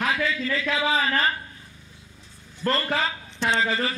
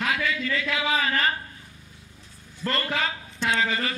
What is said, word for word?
ate kineka bana bonka taragazo